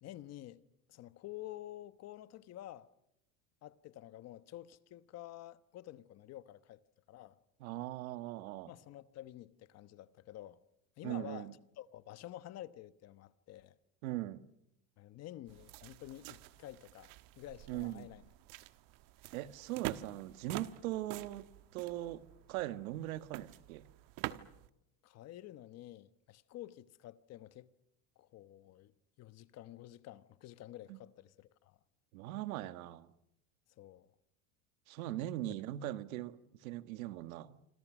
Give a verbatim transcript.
年にその高校の時は会ってたのがもう長期休暇ごとにこの寮から帰ってたから、まああその度にって感じだったけど、う今はちょんっと場所も離れてるっていうのもあって、うん。うん。あの年に本当にいっかいとかぐらいしうか会えない。ん。え、そうやさん、地元と帰るのどんぐらいかかるんやっけ？帰るのにまあ飛行機使っても結構よじかん、ごじかん、ろくじかんぐらいかかったりするから、まあまあやな。そそんな年に何回も行ける、行ける、行けんもんな。